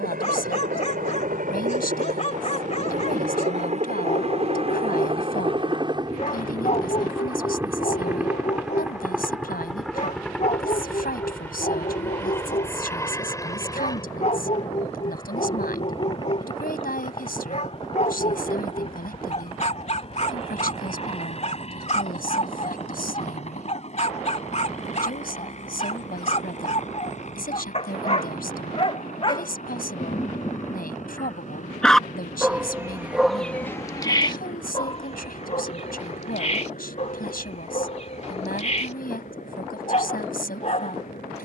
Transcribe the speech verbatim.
Mother said, ranged the path, erased from hour to hour, to cry and follow, repeating it as often as was necessary, and thus applying a clock. This frightful surgery left its traces on his countenance, but not on his mind, with the great eye of history, which sees everything collectively, and which goes below to the colossal fact of slavery. Joseph, sold by his brother, is a chapter in their story. It is possible, nay, probable, though chiefs remain unknown, that the wholesale contractors in the trade were, which pleasure was, and Mary Henriette forgot herself so far